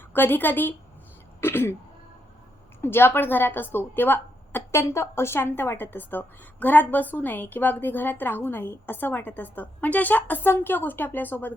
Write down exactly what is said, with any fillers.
कधी कधी जेव्हा आपण घरात असतो तेव्हा अत्यंत अशांत वाटत असतं, घरात बसू नये किंवा अगदी घरात राहू नये असं वाटत असतं. म्हणजे अशा असंख्य गोष्टी आपल्यासोबत